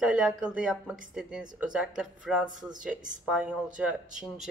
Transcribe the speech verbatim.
alakalı da yapmak istediğiniz, özellikle Fransızca, İspanyolca, Çince